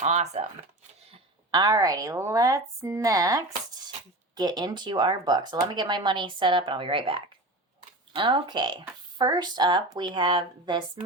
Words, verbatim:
Awesome. Alrighty, let's next get into our book. So let me get my money set up and I'll be right back. Okay, first up we have this